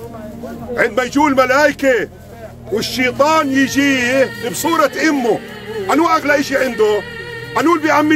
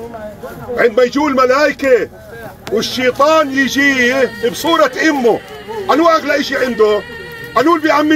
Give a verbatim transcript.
عندما يجوا الملائكة والشيطان يجي بصورة امه، انو اغلى اشي عنده؟ انو اللي بيعمل